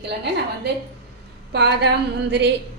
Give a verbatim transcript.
நான் வந்து பாதாம் முந்திரி